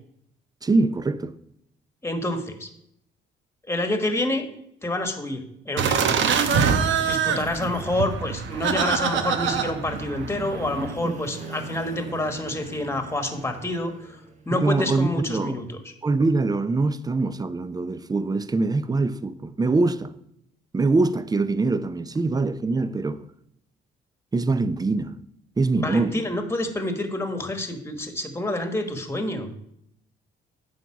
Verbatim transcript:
Sí, correcto. Entonces, el año que viene te van a subir en un... disputarás a lo mejor, pues no llegarás a lo mejor ni siquiera un partido entero, o a lo mejor pues al final de temporada, si no se decide nada, juegas un partido, no, no cuentes con muchos minutos. Olvídalo, no estamos hablando del fútbol, es que me da igual el fútbol, me gusta, me gusta, quiero dinero también, sí, vale, genial, pero es Valentina, es mi Valentina, no puedes permitir que una mujer se, se, se ponga delante de tu sueño.